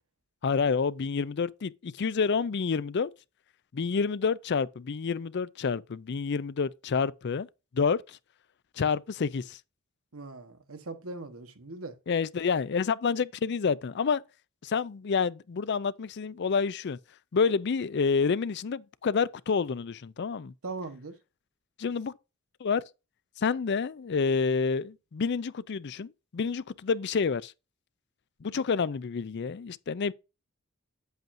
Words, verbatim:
Hayır hayır, o bin yirmi dört değil. iki üzeri on bin yirmi dört. bin yirmi dört çarpı bin yirmi dört çarpı bin yirmi dört çarpı dört çarpı sekiz. Ha, hesaplayamadım şimdi de. Yani işte yani hesaplanacak bir şey değil zaten. Ama sen yani burada anlatmak istediğim olay şu. Böyle bir e, RAM'in içinde bu kadar kutu olduğunu düşün, tamam mı? Tamamdır. Şimdi bu kutu var. Sen de e, birinci kutuyu düşün. Birinci kutuda bir şey var. Bu çok önemli bir bilgi. İşte ne